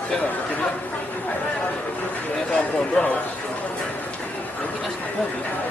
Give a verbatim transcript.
Ini